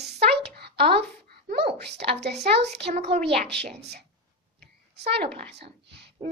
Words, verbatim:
site of most of the cell's chemical reactions. Cytoplasm.